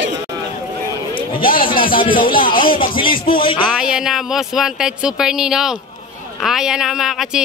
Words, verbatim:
Ayan ang sinasabi sa ula. Oh, pag si Liz po ay... Ayan na, most wanted Super Ninong. Ayan na mga kachi.